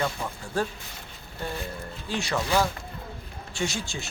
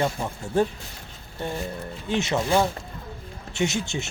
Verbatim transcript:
yapmaktadır. Ee, İnşallah çeşit çeşit